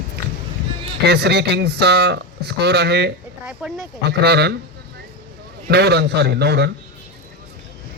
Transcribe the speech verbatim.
केसरी किंग्सचा score आहे अकरा run नऊ रन सॉरी नऊ रन